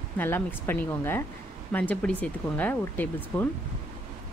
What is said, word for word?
நல்லா மிக்ஸ் பண்ணிக்கோங்க. மஞ்சள் பொடி சேர்த்துக்கோங்க ஒரு டேபிள் ஸ்பூன்.